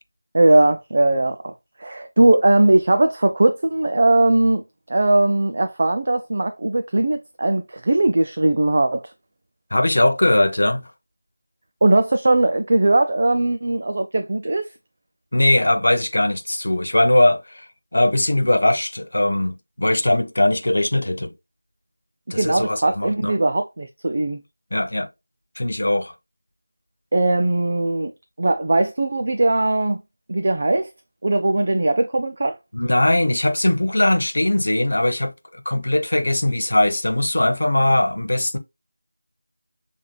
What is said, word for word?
Ja, ja, ja. Du, ähm, ich habe jetzt vor kurzem ähm, ähm, erfahren, dass Marc-Uwe Kling jetzt ein Krimi geschrieben hat. Habe ich auch gehört, ja. Und hast du schon gehört, ähm, also ob der gut ist? Nee, äh, weiß ich gar nichts zu. Ich war nur äh, ein bisschen überrascht, ähm, weil ich damit gar nicht gerechnet hätte, dass er Genau, das sowas auch passt macht, irgendwie ne? überhaupt nicht zu ihm. Ja, ja, finde ich auch. Ähm, we- weißt du, wie der, wie der heißt? Oder wo man den herbekommen kann? Nein, ich habe es im Buchladen stehen sehen, aber ich habe komplett vergessen, wie es heißt. Da musst du einfach mal am besten